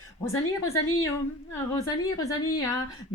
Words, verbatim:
Rosalie, Rosalie, oh, Rosalie, Rosalie, ah.